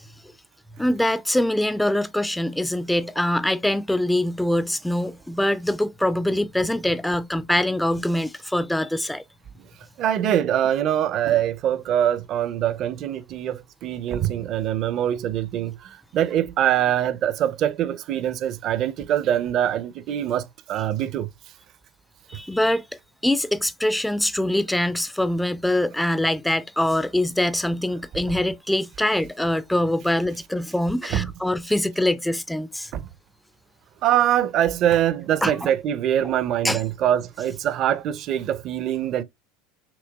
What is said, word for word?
Uh, That's a million dollar question, isn't it? Uh, I tend to lean towards no, but the book probably presented a compelling argument for the other side. I did. Uh, you know, I focused on the continuity of experiencing and a memory, suggesting that if uh, the subjective experience is identical, then the identity must uh, be too. But is expressions truly transformable uh, like that, or is there something inherently tied uh, to our biological form or physical existence? Uh, I said that's exactly where my mind went, because it's hard to shake the feeling that